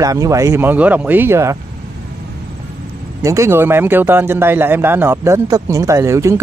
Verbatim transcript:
làm như vậy thì mọi người đồng ý chưa ạ? Những cái người mà em kêu tên trên đây là em đã nộp đến tất những tài liệu chứng cứ